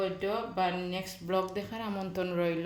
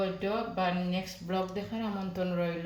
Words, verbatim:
তো বা next blog দেখার আমন্ত্রণ রইল।